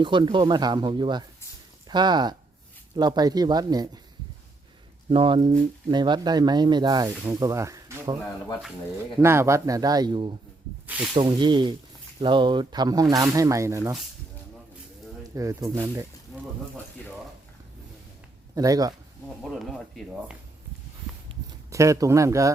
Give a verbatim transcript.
มีคนโทรมาถามผมอยู่ว่าถ้าเราไปที่วัดเนี่ยนอนในวัดได้ไหมไม่ได้ผมก็ว่าเพราะหน้าวัดเนี่ยได้อยู่ตรงที่เราทำห้องน้ำให้ใหม่น่ะเนาะเออตรงนั้นเลยอะไรก็แค่ตรงนั้นก็